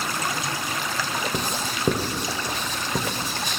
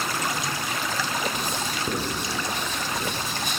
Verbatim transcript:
(no speech)